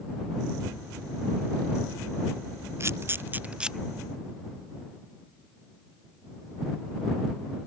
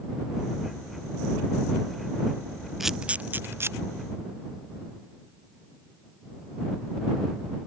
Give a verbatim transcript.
(no speech)